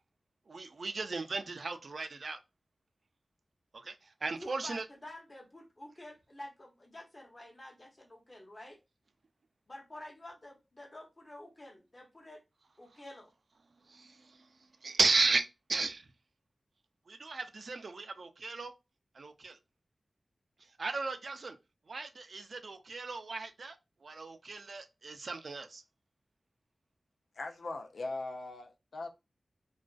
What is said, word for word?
We we just invented how to write it out. Okay. Unfortunately, they put ukel like Jackson right now. Jackson ukel, right? But for a job, they, they don't put a ukel. They put it ukelo. We do have the same thing. We have ukelo and ukel. I don't know, Jackson. Why the, is that ukelo? Why that? While ukel is something else. Asma, yeah, that